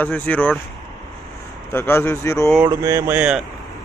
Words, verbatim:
तकासुसी road तकासुसी road में मैं